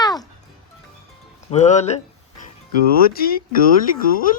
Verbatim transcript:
बोल गुची गोली गोल